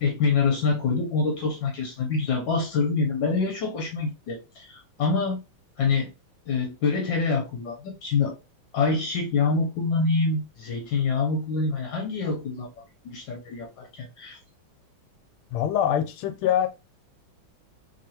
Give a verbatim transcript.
ekmeğin arasına koydum. O da tost makinesine bir güzel bastırdım yedim. Ben öyle çok hoşuma gitti. Ama hani e, böyle tereyağı kullandım. Şimdi ayçiçek yağı mı kullanayım, zeytinyağı mı kullanayım? Hani hangi yağı kullanmalıyım bu işlemleri yaparken? Valla ayçiçek yağı